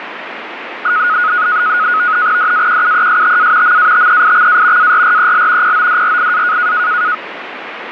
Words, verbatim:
(no speech)